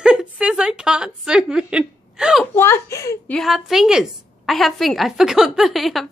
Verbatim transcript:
It says I can't zoom in. Why? You have fingers. I have fingers. I forgot that I have